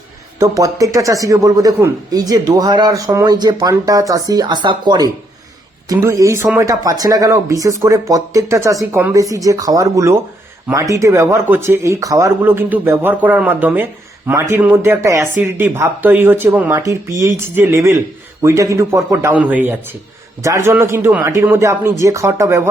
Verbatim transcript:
তো প্রত্যেকটা চাষিকে বলবো, দেখুন এই যে দোহারার সময় যে পানটা চাষি আশা করে কিন্তু এই সময়টা পাচ্ছে না কেন, বিশেষ করে প্রত্যেকটা চাষি কম বেশি যে খাবারগুলো মাটিতে ব্যবহার করছে এই খাবারগুলো কিন্তু ব্যবহার করার মাধ্যমে মাটির মধ্যে একটা অ্যাসিডিটি ভাব তৈরি হচ্ছে এবং মাটির পিএইচ যে লেভেল ওইটা কিন্তু পরপর ডাউন হয়ে যাচ্ছে, যার জন্য কিন্তু মাটির মধ্যে আপনি যে খাবারটা ব্যবহার